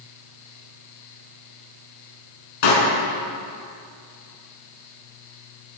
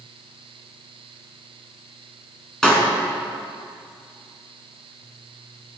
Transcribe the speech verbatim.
(no speech)